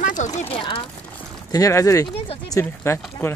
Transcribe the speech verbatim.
妈走这边啊。甜甜来这里，甜甜走这边，这边来过来。